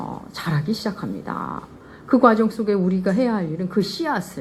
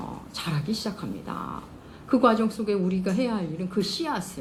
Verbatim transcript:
자라기 시작합니다. 그 과정 속에 우리가 해야 할 일은 그 씨앗을